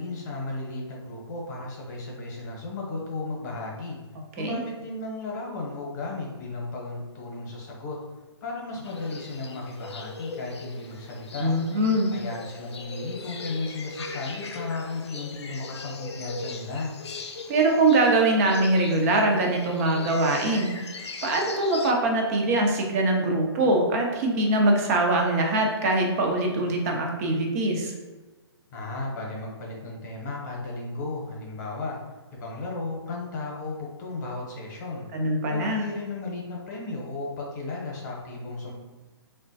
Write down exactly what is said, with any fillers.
sa maliliit na grupo para sabay-sabay silang sumagot o magbahagi. Okay. Gumamit din ng larawan o gamit bilang pagtulong sa sagot para mas madali silang makibahagi kahit hindi magsalita. Mm-hmm. Kaya silang pumili kung kailan sila sasabi para unti-unti lumakas ang kumpiyansa nila. Pero kung gagawin namin regular ang ganitong mga gawain, paano mo mapapanatili ang sigla ng grupo at hindi na magsawa ang lahat kahit paulit-ulit ang activities? Ah, bali magpalit ng tema kada linggo. Halimbawa, ibang laro, kanta o bugtong bawat session. Ganun pala. Pumili rin ng maliit na premyo o pagkilala sa aktibong